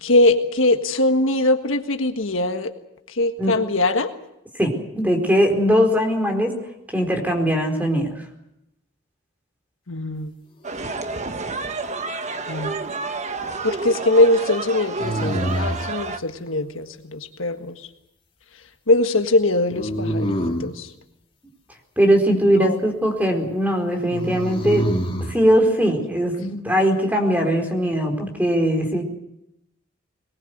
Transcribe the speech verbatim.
¿Qué, qué sonido preferiría que Mm, cambiara? Sí, de que dos animales que intercambiaran sonidos. Mm, Porque es que me gusta el sonido que hacen los gatos, me gusta el sonido que hacen los perros, me gusta el sonido de los pajaritos. Pero si tuvieras que escoger, no, definitivamente sí o sí, es, hay que cambiarle el sonido, porque sí,